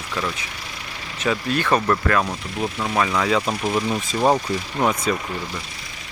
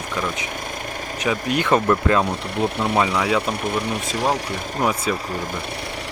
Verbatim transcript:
коротше. Чи я їхав би прямо, то було б нормально, а я там повернув сівалкою, ну, отсівкою робив.